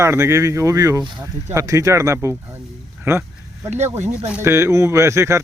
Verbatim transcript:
ਝਾੜਨਗੇ ਵੀ ਉਹ ਵੀ ਉਹ ਹੱਥੀਂ ਝਾੜਨਾ ਪਊ, ਹਾਂਜੀ ਹੈਨਾ, ਪੱਲੇ ਕੁਛ ਨਹੀਂ ਪੈਂਦਾ ਤੇ ਉਹ ਵੈਸੇ ਖਰਚ